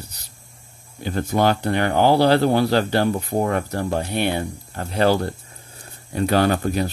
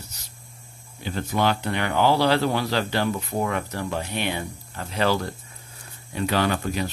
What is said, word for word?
if it's locked in there. All the other ones I've done before, I've done by hand. I've held it and gone up against